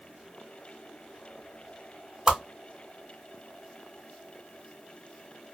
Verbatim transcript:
(no speech)